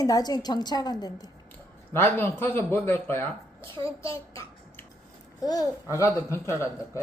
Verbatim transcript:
나중에 경찰관 된대. 나중에 커서 뭐 될 거야? 경찰관. 응. 아가도 경찰관 될 거야?